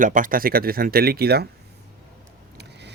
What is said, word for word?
la pasta cicatrizante líquida